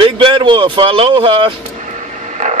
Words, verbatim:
Big Bad Wolf, aloha.